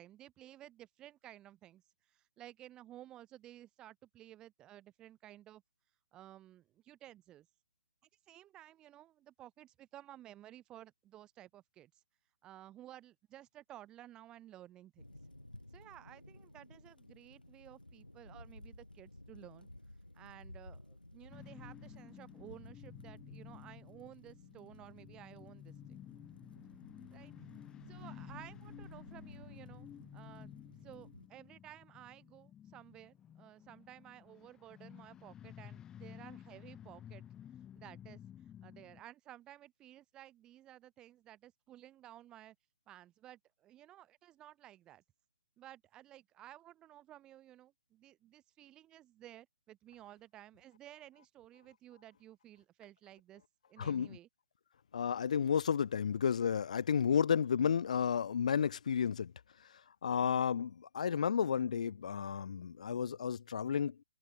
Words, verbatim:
time they play with different kind of things. Like in a home also they start to play with uh, different kind of um, utensils. At the same time, you know, the pockets become a memory for those type of kids uh, who are l- just a toddler now and learning things. So yeah, I think that is a great way of people or maybe the kids to learn. And uh, you know, they have the sense of ownership that, you know, I own this stone or maybe I own this thing, right? So I want to know from you, you know, uh, so every time I go somewhere, uh, sometime I overburden my pocket and there are heavy pocket that is uh, there, and sometimes it feels like these are the things that is pulling down my pants, but uh, you know, it is not like that. But uh, like I want to know from you, you know, the, this feeling is there with me all the time. Is there any story with you that you feel felt like this in any way? Uh, I think most of the time, because uh, I think more than women, uh, men experience it. Um, I remember one day, um, I was I was traveling